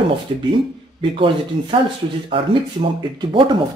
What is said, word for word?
of the beam because the tensile stresses are maximum at the bottom of